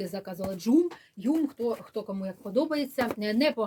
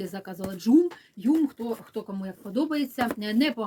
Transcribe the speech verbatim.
Заказала джум, юм, хто, хто кому як подобається. Не